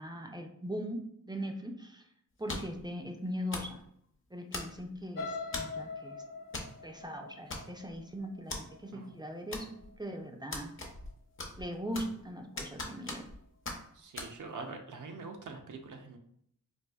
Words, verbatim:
a el boom de Netflix porque es, de, es miedosa, pero que dicen que es, o sea, que es pesado, o sea, es pesadísima, que la gente que se quiera ver eso, que de verdad le gustan las cosas de miedo. Sí, yo, a ver, a mí me gustan las películas de miedo.